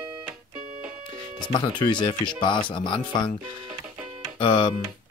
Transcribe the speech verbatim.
Das macht natürlich sehr viel Spaß am Anfang. Ähm,